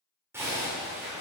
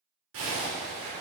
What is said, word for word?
(no speech)